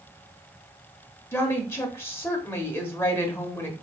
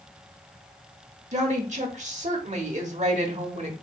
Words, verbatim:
Johnny, Chuck certainly is right at home when it